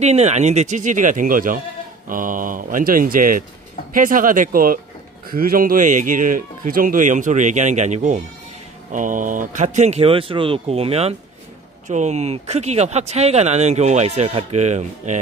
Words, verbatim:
찌질이는 아닌데 찌질이가 된 거죠. 어, 완전 이제 폐사가 될 거 그 정도의 얘기를 그 정도의 염소를 얘기하는 게 아니고 어, 같은 계열수로 놓고 보면 좀 크기가 확 차이가 나는 경우가 있어요, 가끔. 예.